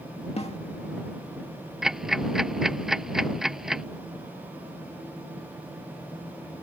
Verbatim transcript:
(no speech)